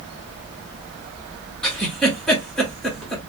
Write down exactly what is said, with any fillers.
(no speech)